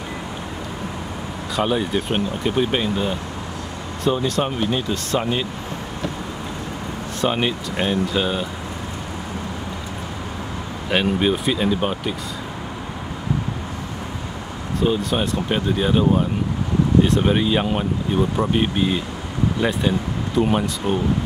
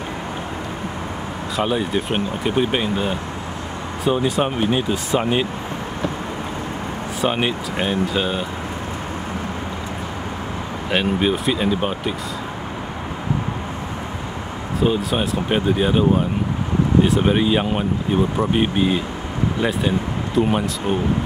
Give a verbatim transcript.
Color is different. Okay, put it back in the. So this one we need to sun it, sun it, and uh, and we'll feed antibiotics. So this one, as compared to the other one, is a very young one. It will probably be less than two months old.